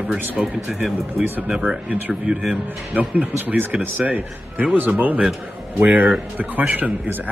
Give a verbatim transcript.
never spoken to him. The police have never interviewed him. No one knows what he's going to say. There was a moment where the question is